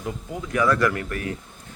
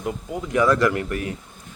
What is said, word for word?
ਬਹੁਤ ਜ਼ਿਆਦਾ ਗਰਮੀ ਪਈ